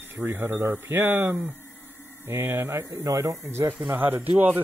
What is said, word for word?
three hundred R P M, and I, you know, I don't exactly know how to do all this